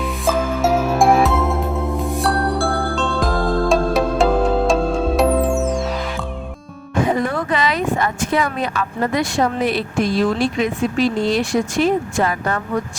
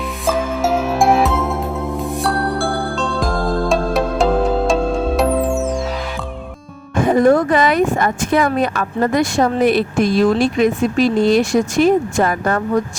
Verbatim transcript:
hello guys, আজকে আমি আপনাদের সামনে একটি ইউনিক রেসিপি নিয়ে এসেছি যার নাম হচ্ছে